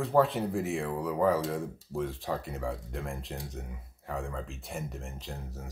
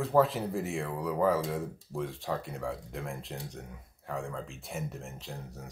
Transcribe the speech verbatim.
I was watching a video a little while ago that was talking about dimensions and how there might be ten dimensions and